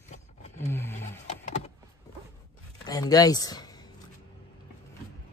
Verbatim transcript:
Ayan guys.